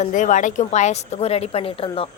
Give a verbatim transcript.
வந்து வடைக்கும் பாயசத்துக்கும் ரெடி பண்ணிட்டு இருந்தோம்.